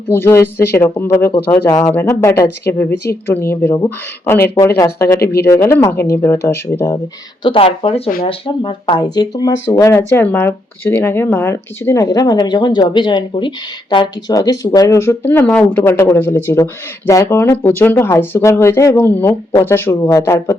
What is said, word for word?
পুজো এসছে সেরকম ভাবে কোথাও যাওয়া হবে না, বাট আজকে ভেবেছি একটু নিয়ে বেরোবো, কারণ এরপরে রাস্তাঘাটে ভিড় হয়ে গেলে মাকে নিয়ে বেরোতে অসুবিধা হবে। তো তারপরে চলে আসলাম মার পায়ে, যেহেতু মার সুগার আছে আর মার কিছুদিন আগে মার কিছুদিন আগে না মানে আমি যখন জবে জয়েন করি তার কিছু আগে সুগারের ওষুধটা না মা উল্টো পাল্টা করে ফেলেছিল, যার কারণে প্রচন্ড হাই সুগার হয়ে যায় এবং নখ পচা শুরু হয়। তারপর